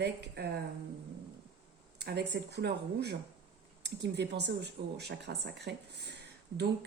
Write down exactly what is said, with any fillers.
avec, euh, avec cette couleur rouge qui me fait penser au, au chakra sacré. Donc